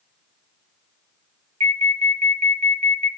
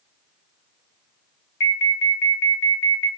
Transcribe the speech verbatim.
(no speech)